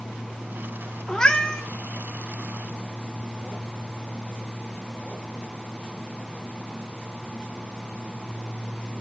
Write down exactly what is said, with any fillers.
(no speech)